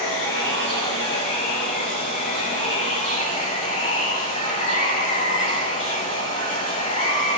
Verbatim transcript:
(no speech)